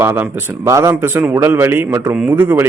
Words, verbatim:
பாதாம் பிசின். பாதாம் பிசின் உடல் வலி மற்றும் முதுகு வலி